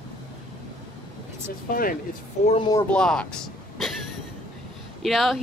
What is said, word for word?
It's fine. It's four more blocks. You know,